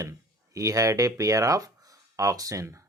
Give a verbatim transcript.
He had a pair of oxen.